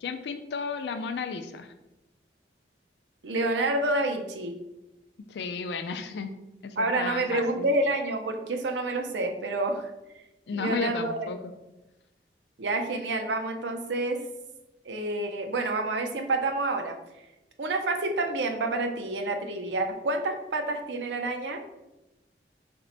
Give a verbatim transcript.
¿Quién pintó la Mona Lisa? Leonardo da Vinci. Sí, buena. Esa Ahora no estaba me preguntes fácil. el año porque eso no me lo sé, pero No, yo Leonardo da Vinci. tampoco. Ya, genial. Vamos entonces. Eh, bueno, vamos a ver si empatamos ahora. Una fácil también va para ti en la trivia. ¿Cuántas patas tiene la araña?